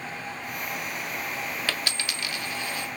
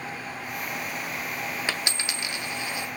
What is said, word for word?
(no speech)